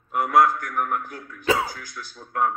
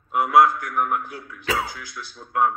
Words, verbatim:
Martina na klupi, znači išli smo dva